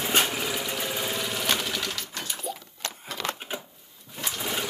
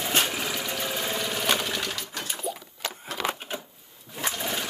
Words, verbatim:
(no speech)